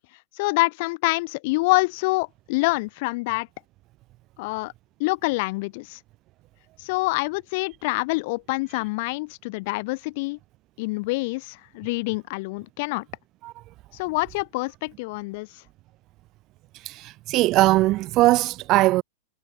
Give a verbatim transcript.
So that sometimes you also learn from that uh, local languages. So I would say travel opens our minds to the diversity in ways reading alone cannot. So what's your perspective on this? See, um, first I would